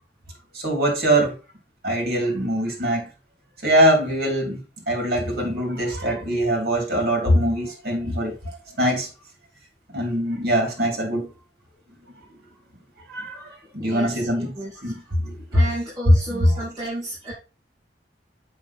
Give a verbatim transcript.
So, what's your ideal movie snack? So, yeah, we will. I would like to conclude this that we have watched a lot of movies. And sorry, snacks. And yeah, snacks are good. Do you wanna say Yes, something? yes. And also sometimes